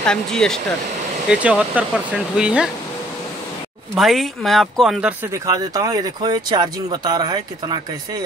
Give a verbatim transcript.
M G ester ये चौहत्तर percent हुई है। भाई मैं आपको अंदर से दिखा देता हूँ। ये देखो ये चार्जिंग बता रहा है कितना कैसे।